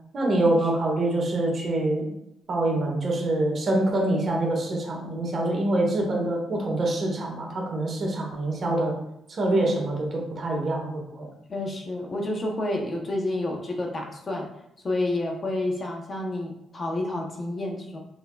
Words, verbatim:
那你有没有考虑就是去报一门，就是深耕一下那个市场营销？就因为日本的不同的市场嘛，它可能市场营销的策略什么的都不太一样，会不会？确实，我就是会有最近有这个打算，所以也会想向你讨一讨经验这种。